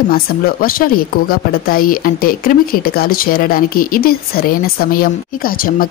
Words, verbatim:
మాసంలో వర్షాలు ఎక్కువగా పడతాయి అంటే క్రిమి కీటకాలు చేరడానికి ఇది సరైన సమయం. ఇక చెమ్మకి